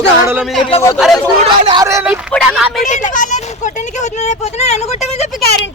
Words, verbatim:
ఇప్పుడు